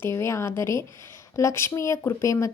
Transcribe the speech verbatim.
ಆದರೆ ಲಕ್ಷ್ಮಿಯ ಕೃಪೆ ಮತ್ತು